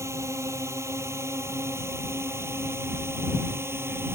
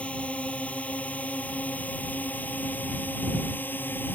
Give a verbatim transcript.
(no speech)